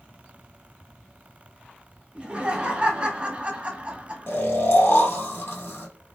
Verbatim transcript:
(no speech)